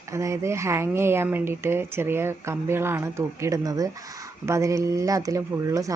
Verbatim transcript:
അതായത് ഹാങ് ചെയ്യാൻ വേണ്ടിയിട്ട് ചെറിയ കമ്പികളാണ് തൂക്കിയിടുന്നത്. അപ്പോൾ അതിലെല്ലാത്തിലും ഫുള്ള്